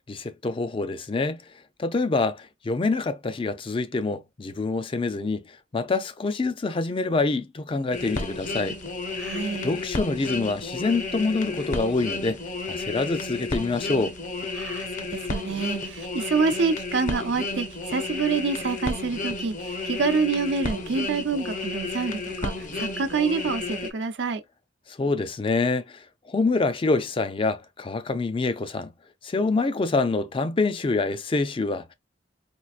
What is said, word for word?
リセット方法ですね。例えば、読めなかった日が続いても自分を責めずに、また少しずつ始めればいいと考えてみてください。はい。読書のリズムは自然と戻ることが多いので、焦らず続けてみましょう。ああ、そうですよね。忙しい期間が終わって久しぶりに再開するとき、気軽に読める現代文学のジャンルとか作家がいれば教えてください。そうですね。穂村弘さんや川上美恵子さん、瀬尾舞子さんの短編集やエッセイ集は